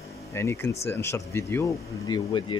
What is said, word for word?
يعني كنت نشرت فيديو اللي هو ديال